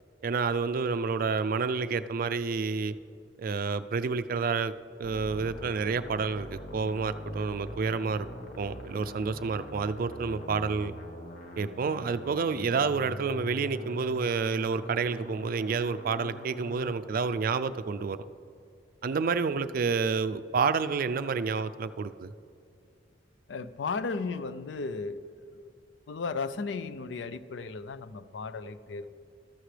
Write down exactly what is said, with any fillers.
ஏன்னா, அது வந்து நம்மளோட மனநிலைக்கு ஏத்த மாரி அ பிரதிபலிக்கிறதா அ விதத்தில நெறைய பாடல்கள் இருக்கு. கோவமா இருக்கட்டும், நம்ம துயரமா இருப்போம், இல்ல ஒரு சந்தோஷமா இருப்போம். அது பொறுத்து நம்ம பாடல் கேட்போம். அது போக ஏதாவது ஒரு இடத்துல நம்ம வெளிய நிக்கும்போது, ஒ இல்ல ஒரு கடைகளுக்கு போம்போது, எங்கேயாவது ஒரு பாடல கேட்கும்போது, நமக்கு ஏதாவது ஒரு ஞாபகத்த கொண்டு வரும். அந்த மாரி உங்களுக்கு பாடல்கள் என்ன மாரி ஞாபகத்தலாம் குடுக்குது? அ பாடல்கள் வந்து பொதுவா ரசனையினுடைய அடிப்படையில தான் நம்ம பாடலை தேர்வு